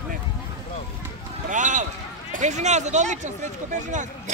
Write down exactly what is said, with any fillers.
Bravo! Beži nazad, odličan Srećko, beži nazad!